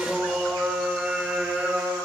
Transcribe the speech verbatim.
(no speech)